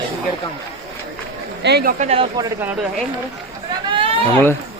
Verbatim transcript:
നമ്മള്